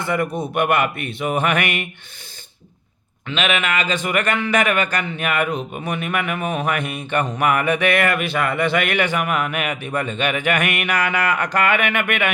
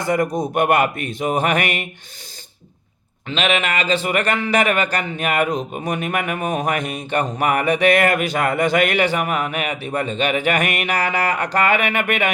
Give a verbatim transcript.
सरकूपवापी सोहहि नर नाग सुर गंधर्व कन्या रूप मुनि मन मोहहि कहूँ माल देह विशाल शैल समान अति बल गर्जहि नाना अकारन बिरहि